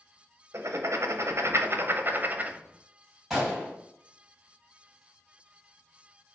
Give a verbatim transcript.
(no speech)